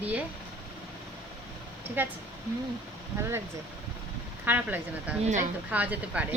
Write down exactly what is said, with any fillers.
দিয়ে ঠিক আছে হুম ভালো লাগছে খারাপ লাগছে না তাহলে তাই তো খাওয়া যেতে পারে